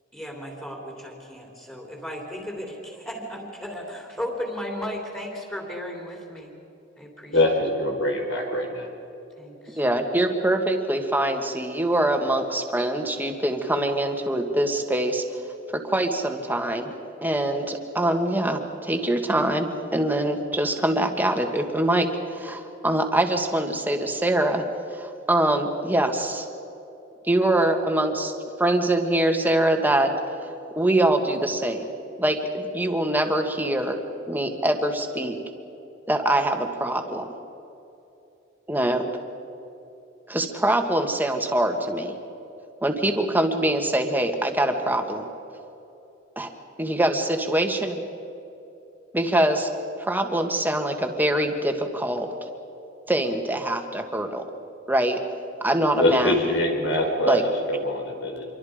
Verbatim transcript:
Yeah, my thought, which I can't. So if I think of it again, I'm gonna open my mic. Thanks for bearing with me. I appreciate Beth is it. gonna bring it back right now. Thanks. Yeah, you're perfectly fine. See, you are amongst friends. You've been coming into this space for quite some time. And um, yeah, take your time and then just come back at it, open mic. Uh, I just wanted to say to Sarah, um, yes, you are amongst friends in here, Sarah, that we all do the same. Like, you will never hear me ever speak that I have a problem. Nope. Because problem sounds hard to me. When people come to me and say, hey, I got a problem, you got a situation? Because problems sound like a very difficult thing to have to hurdle, right? I'm not a That's math, because you hate math like, classes, come on, admit it.